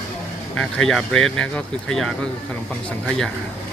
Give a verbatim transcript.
ขยะเบรดนะก็คือขยะก็คือขนมปังสังขยา